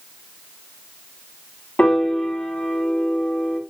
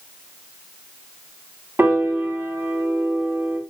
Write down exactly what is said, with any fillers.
(no speech)